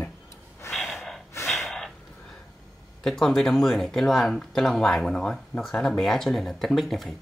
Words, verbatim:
Cái con V năm mươi này, cái loa cái loa ngoài của nó nó khá là bé, cho nên là test mic này phải